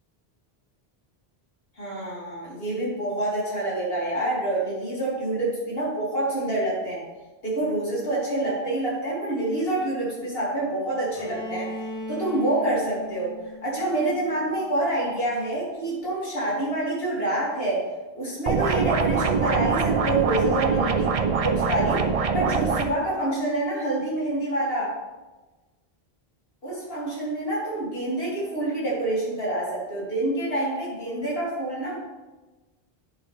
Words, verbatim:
हाँ, ये भी बहुत अच्छा लगेगा यार। लिलीज और ट्यूलिप्स भी ना बहुत सुंदर लगते हैं। देखो रोजेस तो अच्छे लगते ही लगते हैं, पर लिलीज और ट्यूलिप्स भी साथ में बहुत अच्छे लगते हैं। तो तुम वो कर सकते हो। अच्छा, मेरे दिमाग में एक और आइडिया है कि तुम शादी वाली जो रात है उसमें तो ये डेकोरेशन करा ही सकते हो रोजेस और ट्यूलिप्स वाली। बट जो सुबह का फंक्शन है ना, हल्दी मेहंदी वाला, उस फंक्शन में ना तुम गेंदे की फूल की डेकोरेशन करा सकते हो। दिन के टाइम पे गेंदे का फूल ना